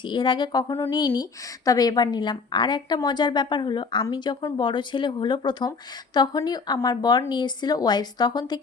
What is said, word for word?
এর আগে কখনো নিইনি, তবে এবার নিলাম। আর একটা মজার ব্যাপার হলো, আমি যখন বড় ছেলে হলো প্রথম, তখনই আমার বর নিয়ে এসেছিলো ওয়াইপস। তখন থেকে